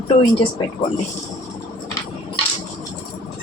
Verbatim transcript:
Two inches పెట్టుకోండి.